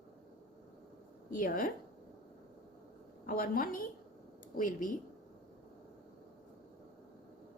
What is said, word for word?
Here our money will be